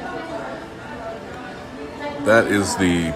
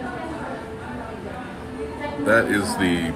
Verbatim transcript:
That is the